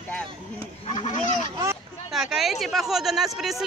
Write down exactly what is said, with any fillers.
Так, а эти, походу, нас преследуют.